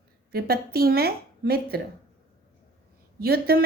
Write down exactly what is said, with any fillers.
विपत्ति में मित्र, युद्ध में